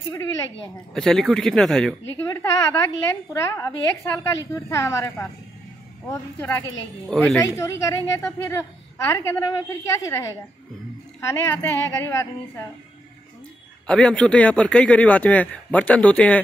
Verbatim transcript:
Liquid भी लगे हैं। अच्छा, लिक्विड कितना था? जो लिक्विड था आधा गिलेन पूरा, अभी एक साल का लिक्विड था हमारे पास, वो भी चुरा के ले गए। ऐसा ही चोरी करेंगे तो फिर आहार केंद्र में फिर क्या चीज रहेगा? खाने आते हैं गरीब आदमी सब। अभी हम सुनते हैं यहाँ पर कई गरीब आते हैं, बर्तन धोते हैं,